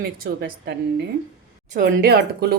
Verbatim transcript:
మీకు చూపిస్తానండి. చూడండి, అటుకులు